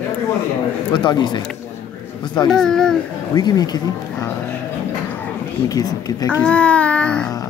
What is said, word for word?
What doggy say? What's doggy say? Will you give me a kissy? Uh, give me a kissy. Get that kissy. Uh,